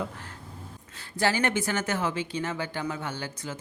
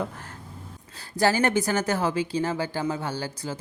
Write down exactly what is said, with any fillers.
জানি না বিছানাতে হবে কিনা, বাট আমার ভালো লাগছিল।